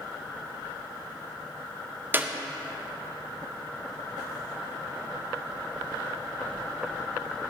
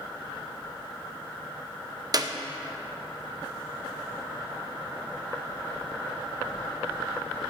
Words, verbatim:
(no speech)